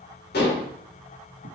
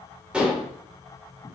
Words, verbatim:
(no speech)